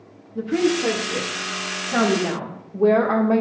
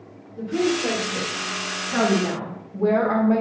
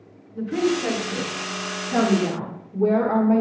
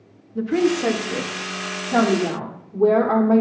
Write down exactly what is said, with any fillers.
The prince said to it, "Tell me now, where are my